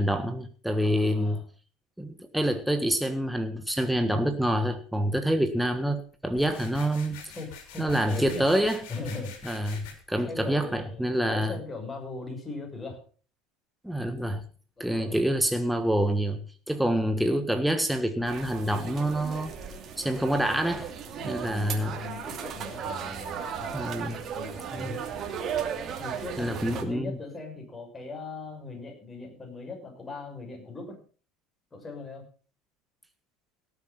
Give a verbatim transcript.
hành động lắm nha. Tại vì ấy là tớ chỉ xem hành xem phim hành động nước ngoài thôi, còn tớ thấy Việt Nam nó cảm giác là nó nó làm chưa tới á, à, cảm cảm giác vậy nên là xem kiểu Marvel, đê xê các thứ à? À, đúng rồi. Cái- chủ yếu là xem Marvel nhiều, chứ còn kiểu cảm giác xem Việt Nam nó hành động nó nó xem không có đã đấy, nên là ừm, nên là cũng Gần đây nhất cũng tớ xem thì có cái ờ, người nhện, người nhện phần mới nhất mà có ba người nhện cùng lúc ấy. Cậu xem rồi đấy không?